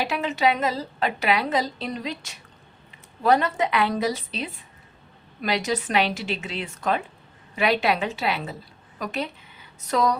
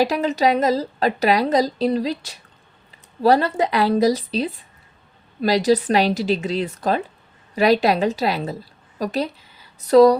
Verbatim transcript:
Right angle triangle, a triangle in which one of the angles is measures ninety degrees is called right angle triangle. Okay, so